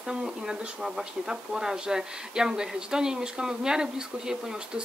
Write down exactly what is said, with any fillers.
temu i nadeszła właśnie ta pora, że ja mogę jechać do niej. Mieszkamy w miarę blisko siebie, ponieważ to jest